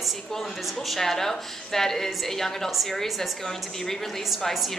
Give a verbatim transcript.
Sequel, Invisible Shadow, that is a young adult series that's going to be re-released by Cedar